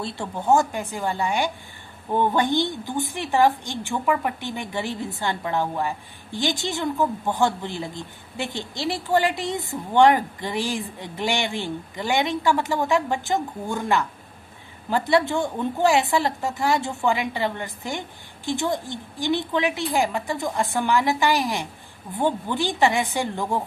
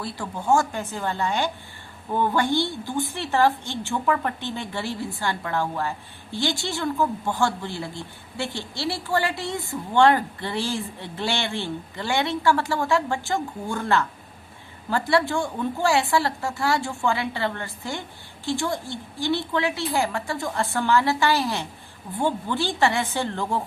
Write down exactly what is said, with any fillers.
कोई तो बहुत पैसे वाला है, वो वही दूसरी तरफ एक झोपड़पट्टी में गरीब इंसान पड़ा हुआ है। ये चीज उनको बहुत बुरी लगी। देखिए, इनइक्वालिटीज वर ग्लेरिंग। ग्लेरिंग का मतलब होता है बच्चों घूरना, मतलब जो उनको ऐसा लगता था, जो फॉरेन ट्रेवलर्स थे, कि जो इनइक्वालिटी है, मतलब जो असमानताएं हैं, वो बुरी तरह से लोगों